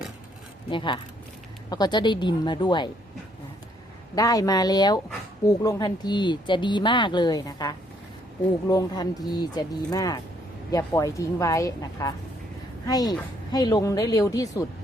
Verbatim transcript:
เนี่ยค่ะแล้วก็จะได้ดินมาด้วยได้มาแล้วปลูกลงทันทีจะดีมากเลยนะคะปลูกลงทันทีจะดีมากอย่าปล่อยทิ้งไว้นะคะให้ให้ลงได้เร็วที่สุด